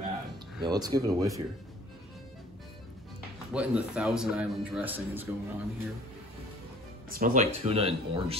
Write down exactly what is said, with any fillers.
bad. Yeah, let's give it a whiff here. What in the Thousand Island dressing is going on here? It smells like tuna and orange